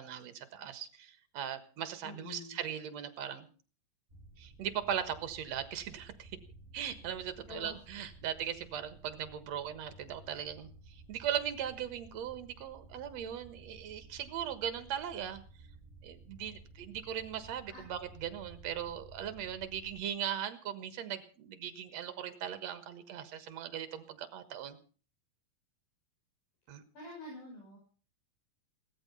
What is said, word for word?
namin sa taas, ah, masasabi mo sa Mm. sarili mo na parang hindi pa pala tapos yung lahat kasi dati alam mo sa totoo lang, Oh. dati kasi parang 'pag nabo-broken hearted ako talagang hindi ko alam yung gagawin ko, hindi ko alam mo yun, eh eh, siguro gano'n talaga. Eh, hindi hindi ko rin masabi kung bakit gano'n, pero alam mo yun, nagiging hingahan ko minsan nag nagiging ano ko rin talaga ang kalikasan sa mga ganitong pagkakataon. Hmm. Parang ano 'no